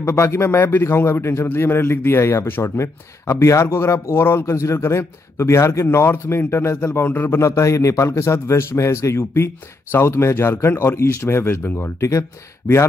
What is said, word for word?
बाकी मैं मैप भी दिखाऊंगा, अभी टेंशन मत लीजिए, मैंने लिख दिया है यहाँ पे शॉर्ट में। अब बिहार को अगर आप ओवरऑल कंसीडर करें तो बिहार के नॉर्थ में इंटरनेशनल बाउंड्री बनाता है ये नेपाल के साथ, वेस्ट में है इसके यूपी, साउथ में है झारखंड और ईस्ट में है वेस्ट बंगाल। ठीक है, बिहार